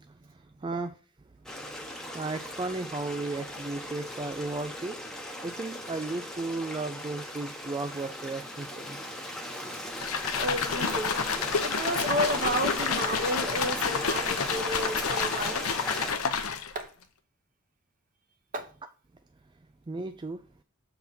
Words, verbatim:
Uh, uh, it's funny how we actually taste uh, evolved too. I think I used to love those big blockbuster action films. Uh, me too. It was all about the novel innocence of the hero survive. Me too.